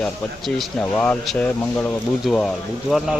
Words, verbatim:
પચીસ ને વાર છે મંગળવાર બુધવાર બુધવારના